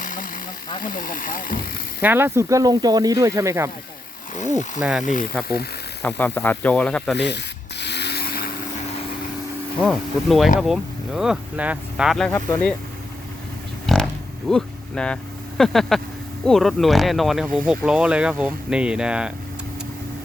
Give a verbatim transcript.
น้ำมันลงกันฟ้างานล่าสุดก็ลงจอนี้ด้วยใช่ไหมครับโอ้น่านี่ครับผมทำความสะอาดจอแล้วครับตอนนี้โอ้สุดหน่วยครับผมเออนะสตาร์ทแล้วครับตัวนี้อู้นะอู้รถหน่วยแน่นอนครับผมหกล้อเลยครับผมนี่นะ